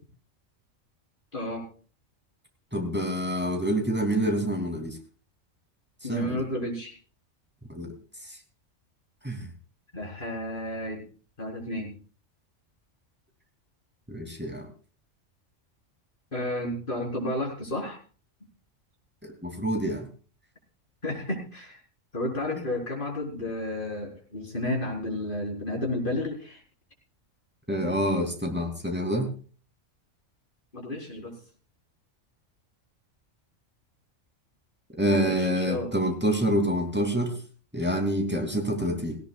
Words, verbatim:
اه. طب آه، تقول لي كده مين اللي رسم الموناليزا؟ سهل. ليوناردو دافنشي. ولد. هاي ثلاثة اتنين. ماشي يا عم. آه، انت انت بلغت صح؟ المفروض يعني. طب انت عارف كم عدد آه، السنان عند ال- البني ادم البالغ؟ اه آه، استنى ثانية ده. ما تغشش بس. ما تغشش آه اه. تمنتاشر و18 يعني كام ستة وتلاتين.